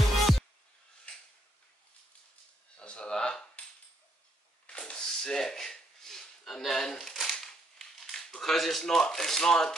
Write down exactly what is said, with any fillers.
So that. Sick. And then because it's not it's not